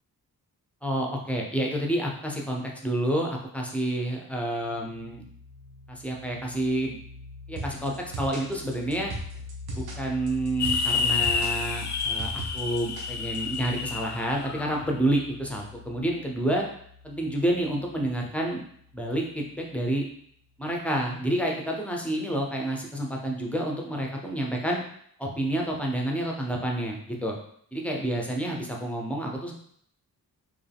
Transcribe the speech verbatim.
Oh, oke. Ya itu tadi aku kasih konteks dulu, aku kasih, mmm, kasih apa ya, kasih ya kasih konteks kalau ini tuh sebenarnya bukan karena, eee, aku pengen nyari kesalahan, tapi karena peduli, itu satu. Kemudian kedua, penting juga nih untuk mendengarkan balik feedback dari mereka. Jadi kayak kita tuh ngasih ini loh, kayak ngasih kesempatan juga untuk mereka tuh menyampaikan opini atau pandangannya atau tanggapannya, gitu. Jadi kayak biasanya habis aku ngomong, aku tuh